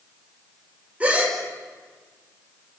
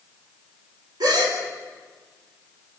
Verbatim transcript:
(no speech)